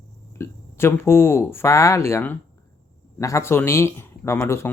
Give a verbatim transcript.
ชมพูฟ้าเหลืองนะครับโซนนี้เรามาดูทรง